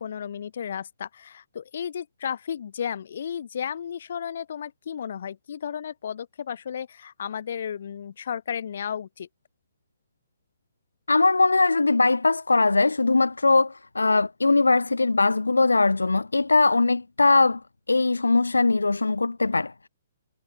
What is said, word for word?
পনেরো মিনিটের রাস্তা। তো এই যে ট্রাফিক জ্যাম, এই জ্যাম নিঃসরণে তোমার কি মনে হয় কি ধরনের পদক্ষেপ আসলে আমাদের উম, সরকারের নেওয়া উচিত? আমার মনে হয় যদি বাইপাস করা যায় শুধুমাত্র ইউনিভার্সিটির বাসগুলো যাওয়ার জন্য, এটা অনেকটা এই সমস্যা নিরসন করতে পারে।